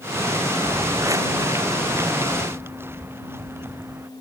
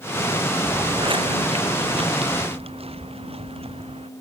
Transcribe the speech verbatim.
(no speech)